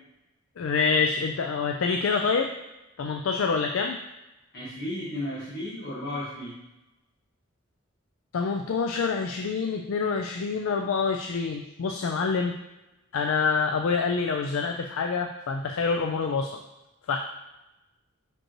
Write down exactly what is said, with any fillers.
ماشي. انت اه تاني كده طيب تمنتاشر ولا كام؟ عشرين اتنين وعشرين واربعة وعشرين. تمنتاشر عشرين اتنين وعشرين اربعة وعشرين. بص يا معلم، انا ابويا قال لي لو اتزنقت في حاجه فانت خير الامور الوسط. ف